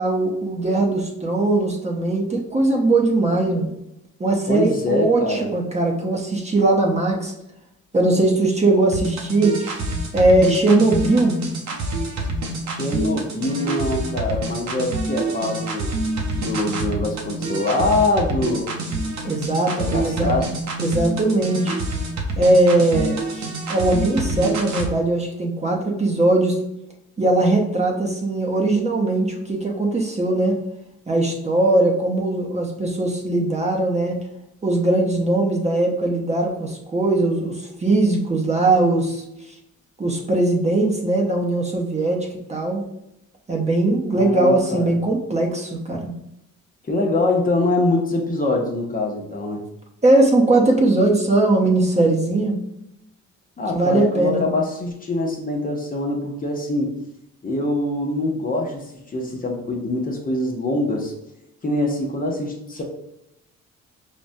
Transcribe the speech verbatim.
o, o Guerra dos Tronos também. Tem coisa boa demais, mano. Uma série Pois é, ótima, cara. cara, que eu assisti lá na Max. Eu não sei se tu chegou a assistir. É Chernobyl. Chernobyl não, cara, mas é o que é mal do, do, do negócio controlado, Exato, exa- caçado. exatamente. É, é uma minissérie, na verdade, eu acho que tem quatro episódios e ela retrata, assim, originalmente o que que aconteceu, né? A história, como as pessoas lidaram, né? Os grandes nomes da época lidaram com as coisas, os, os físicos lá, os, os presidentes, né, da União Soviética e tal. É bem legal, Ah, assim, bem cara. complexo, cara. Que legal, então não é muitos episódios no caso, então, né? É, são quatro episódios só, é uma minissériezinha que Ah, vale cara, a eu vou pena. acabar assistindo essa da Inter semana porque assim, eu não gosto de assistir assim, sabe, coi- muitas coisas longas, que nem assim, quando eu assisto